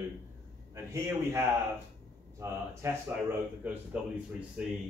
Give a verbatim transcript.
And here we have uh, a test I wrote that goes to W three C